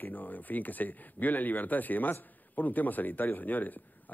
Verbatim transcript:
que no, en fin, que se violan libertades y demás, por un tema sanitario, señores.